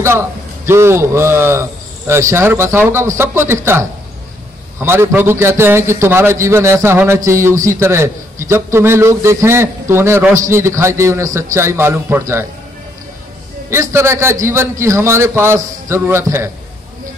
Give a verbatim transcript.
जो शहर बसा होगा वो सबको दिखता है। हमारे प्रभु कहते हैं कि तुम्हारा जीवन ऐसा होना चाहिए उसी तरह कि जब तुम्हें लोग देखें तो उन्हें रोशनी दिखाई दे, उन्हें सच्चाई मालूम पड़ जाए। इस तरह का जीवन की हमारे पास जरूरत है।